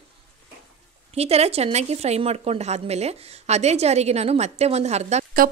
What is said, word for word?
ಈ ಥರ ಚೆನ್ನಾಗಿ ಫ್ರೈ ಮಾಡ್ಕೊಂಡು ಆದಮೇಲೆ ಅದೇ ಜಾರಿಗೆ ನಾನು ಮತ್ತೆ ಒಂದು ಅರ್ಧ ಕಪ್